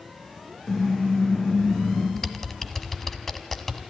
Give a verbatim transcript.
(no speech)